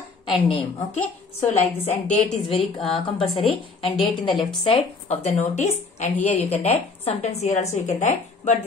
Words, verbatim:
and name. Okay, so like this, and date is very uh, compulsory, and date in the left side of the notice, and here you can write. Sometimes here also you can write, but